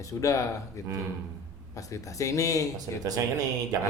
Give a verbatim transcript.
Ya sudah gitu. Hmm. Fasilitasnya ini. Fasilitasnya gitu. Ini, jangan